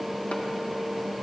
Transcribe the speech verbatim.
(no speech)